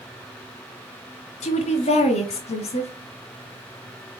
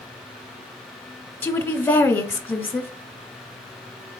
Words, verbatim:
She would be very exclusive.